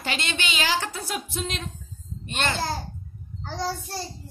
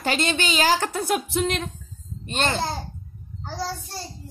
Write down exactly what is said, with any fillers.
Tadi be ya katan sab sunni ya.